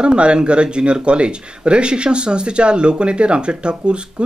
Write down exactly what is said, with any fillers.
नारायण गरज junior college Rayat शिक्षण संस्थेच्या लोकनेते रामशेठ ठाकूर स्कूल